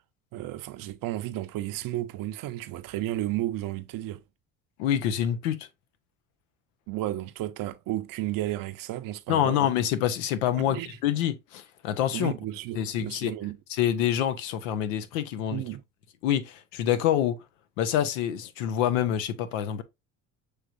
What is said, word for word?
Euh, Enfin, j'ai pas envie d'employer ce mot pour une femme, tu vois très bien le mot que j'ai envie de te dire. Oui, que c'est une pute. Ouais, donc toi, t'as aucune galère avec ça, bon, c'est pas Non, grave. non, mais c'est pas, c'est pas moi qui le dis. Oui, Attention, bien c'est sûr, c'est- bien sûr, c'est- mais... c'est des gens qui sont fermés d'esprit qui vont. qui- Oui. qui- oui, je suis d'accord. Ou bah ça, c'est tu le vois même, je sais pas, par exemple.